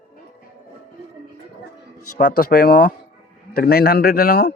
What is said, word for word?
Sapatos pa mo. Tag nine hundred na lang oh.